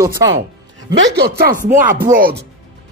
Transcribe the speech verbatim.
your town. Make your town small abroad.